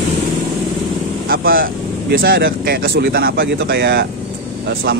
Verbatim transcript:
apa biasa ada kayak kesulitan apa gitu kayak selama